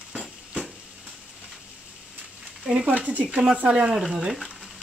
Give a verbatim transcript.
ഇനി കുറച്ച് ചിക്കൻ മസാലയാണ് ഇടുന്നത്.